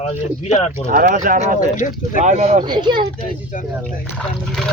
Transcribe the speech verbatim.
বিরাট বড় আর আছে আর আছে